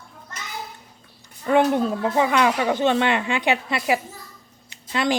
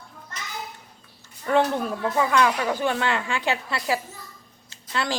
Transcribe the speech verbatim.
ลงถุงกับพ่อข้าวเขาก็ชวนมาห้าแคทห้าแคทห้าเม